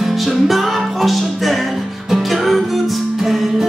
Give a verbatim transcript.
Je m'approche d'elle, aucun doute, elle